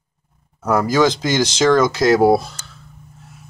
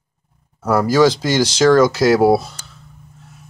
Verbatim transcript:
um, U S B to serial cable